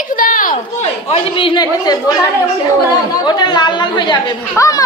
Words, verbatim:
দাও ওই যে বিজনেস ওটা লাল লাল হয়ে যাবে।